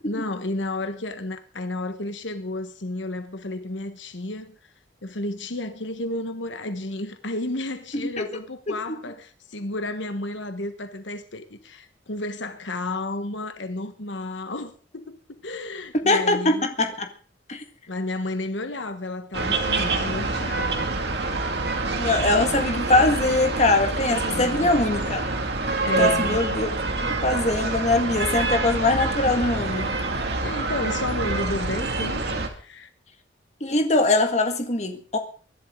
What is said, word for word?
Não, e na hora que, na- aí na hora que ele chegou, assim, eu lembro que eu falei pra minha tia, eu falei, tia, aquele que é meu namoradinho. Aí minha tia já foi pro quarto pra segurar minha mãe lá dentro pra tentar espe- conversar calma, é normal. E aí, mas minha mãe nem me olhava, ela tava assim, introvertida. Ela não sabia o que fazer, cara. Pensa, você é filha única. Então, assim, É. meu Deus, o que eu tô fazendo na minha vida? Sempre que é a coisa mais natural do mundo. Então, e sua mãe lidou bem com isso? Lidou, ela falava assim comigo,